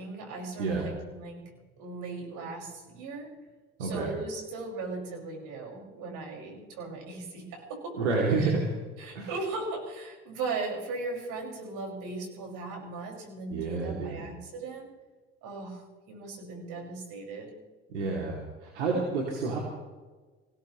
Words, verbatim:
I started Yeah. hiking, like, late last year, so it Okay. was still relatively new when I tore my ACL. Right. But for your friend to love baseball that much and then do Yeah, that by yeah. accident, oh, he must have been devastated. Yeah. How did like, so how